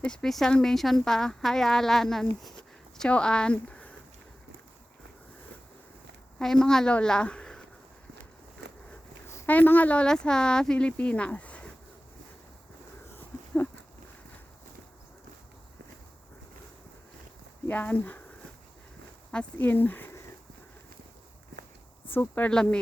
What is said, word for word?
Special mention pa. Hi Alan and Joanne. Hi mga lola. Hi mga lola sa Pilipinas. Yan. As in, super lamig.